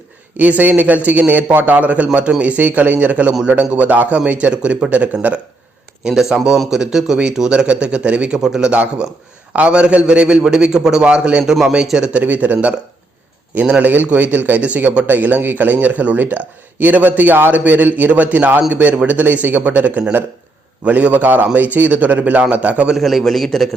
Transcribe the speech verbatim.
இசை நிகழ்ச்சியின் ஏற்பாட்டாளர்கள் மற்றும் இசை கலைஞர்களும் உள்ளடங்குவதாக அமைச்சர் குறிப்பிட்டிருக்கின்றனர். இந்த சம்பவம் குறித்து குவைத் தூதரகத்துக்கு தெரிவிக்கப்பட்டுள்ளதாகவும் அவர்கள் விரைவில் விடுவிக்கப்படுவார்கள் என்றும் அமைச்சர் தெரிவித்திருந்தார். இந்த நிலையில் குவைத்தில் கைது செய்யப்பட்ட இலங்கை கலைஞர்கள் உள்ளிட்ட இருபத்தி ஆறு பேரில் இருபத்தி நான்கு பேர் விடுதலை செய்யப்பட்டிருக்கின்றனர். வெளிவிவகார அமைச்சு இது தொடர்பிலான தகவல்களை வெளியிட்டிருக்கிறது.